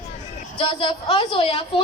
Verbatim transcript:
Joseph Ozoya